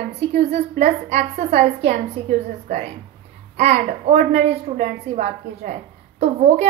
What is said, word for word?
एमसीक्यूजेस plus exercise के एमसीक्यूजेस करें and ordinary students की बात की जाए तो वो क्या